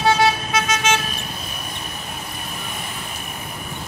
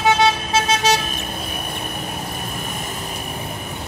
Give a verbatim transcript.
(no speech)